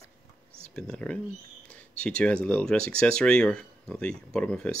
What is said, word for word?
Spin that around. She too has a little dress accessory, or, or the bottom of her